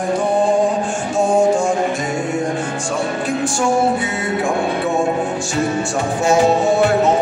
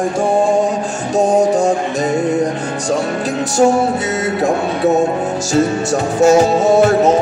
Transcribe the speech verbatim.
多多得你，曾經終於感覺選擇放開我。